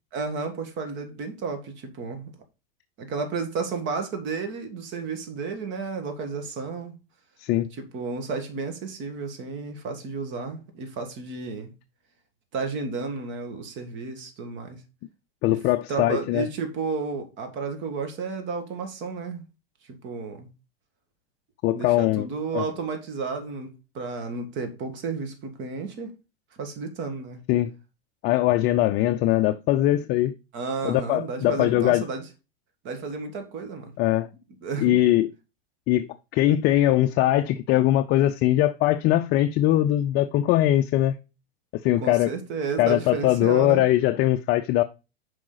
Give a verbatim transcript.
Aham, portfólio dele bem top, tipo, aquela apresentação básica dele, do serviço dele, né? Localização, Sim. tipo, um site bem acessível, assim, fácil de usar e fácil de estar agendando, né? O serviço e tudo mais. E, Pelo f- próprio traba- site, e, né? tipo, a parada que eu gosto é da automação, né? Tipo, Colocar deixar um. tudo Ah, automatizado para não ter pouco serviço para o cliente, facilitando, né? sim. Ah, o agendamento, né? Dá pra fazer isso aí. Ou dá pra, Aham, dá de dá pra fazer. Nossa, jogar. dá de, dá de fazer muita coisa, mano. É, e, e quem tem um site que tem alguma coisa assim já parte na frente do, do- da concorrência, né? Assim, o Com cara, certeza, é o cara é tatuador, diferencial, né? aí já tem um site da